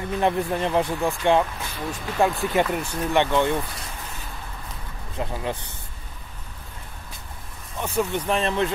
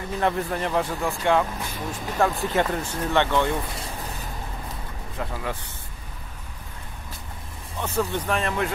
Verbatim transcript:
Gmina Wyznaniowa Żydowska, szpital psychiatryczny dla gojów, przepraszam, dla osób wyznania mówi, że